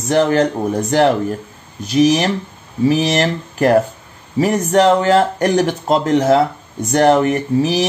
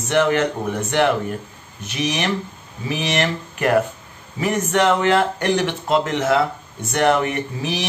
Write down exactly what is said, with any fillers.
الزاوية الأولى زاوية جيم ميم كاف. من الزاوية اللي بتقابلها زاوية ميم